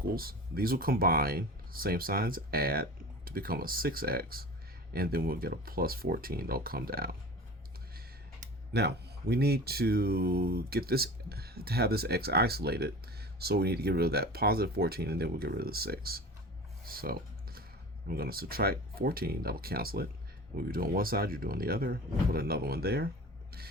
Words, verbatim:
equals, these will combine, same signs add to become a six x, and then we'll get a plus fourteen. They'll come down. Now we need to get this to have this x isolated, so we need to get rid of that positive fourteen, and then we'll get rid of the six. So I'm going to subtract fourteen. That'll cancel it. When you're doing one side, you're doing the other. Put another one there.